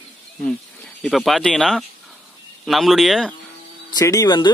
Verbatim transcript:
இப்போ பார்த்தீங்கன்னா நம்மளுடைய செடி வந்து